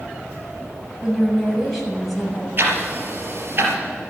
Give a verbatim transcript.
When your narration is over.